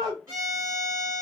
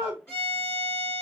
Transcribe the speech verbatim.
(no speech)